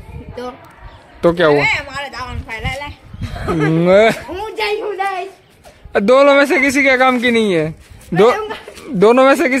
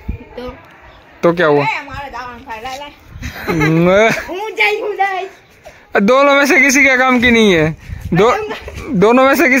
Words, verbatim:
तो तो क्या हुआ? दोनों में से किसी का काम की नहीं है। दो दोनों में से किसी